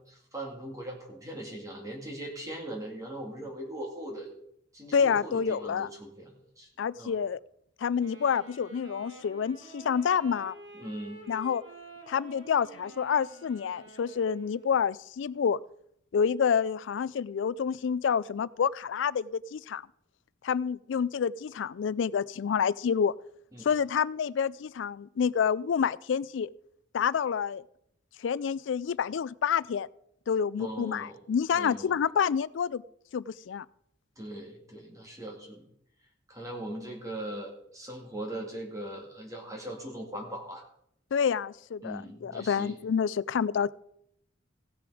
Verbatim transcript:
发展中国家普遍的现象，连这些偏远的原来我们认为落后的经济落后的地方都出现了。而且他们尼泊尔不是有那种水文气象站吗？嗯，然后他们就调查说，二四年说是尼泊尔西部有一个好像是旅游中心叫什么博卡拉的一个机场，他们用这个机场的那个情况来记录，说是他们那边机场那个雾霾天气达到了全年是一百六十八天都有雾雾霾，哦，你想想，基本上半年多就就不行。对对，那是要注意。看来我们这个生活的这个要还是要注重环保啊。对呀，啊，是的，嗯，不然真的是看不到